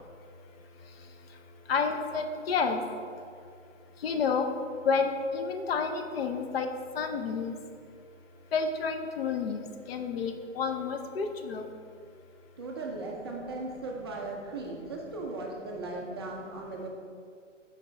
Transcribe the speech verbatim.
I said yes. You know, when even tiny things like sunbeams filtering through leaves can make almost spiritual. Totally. I sometimes sit by a tree just to watch the light dance on the